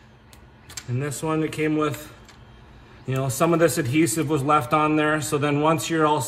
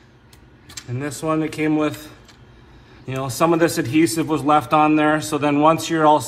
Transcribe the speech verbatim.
And this one, it came with, you know, some of this adhesive was left on there. So then once you're all